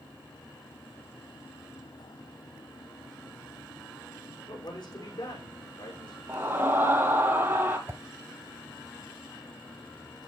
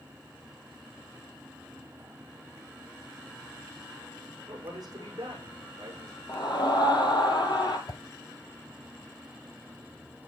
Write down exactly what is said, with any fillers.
But what is to be done? Right?